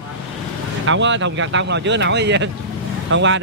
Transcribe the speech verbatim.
Không có thùng cà tông nào chứa nổi gì. Hôm qua